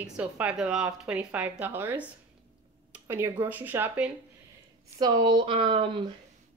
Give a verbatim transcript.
So five dollars off, twenty-five dollars when you're grocery shopping. So um